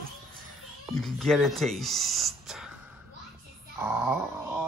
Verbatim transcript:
You can get a taste. Oh.